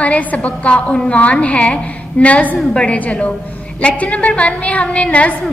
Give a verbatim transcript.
हमारे सबक का उन्वान है नज़्म बढ़े चलो। लेक्चर नंबर वन में हमने नज़्म